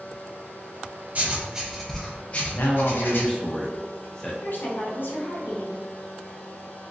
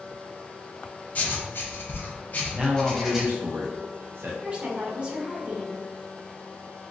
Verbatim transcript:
Now I'll hear your story, said. First, I thought it was your heart beating.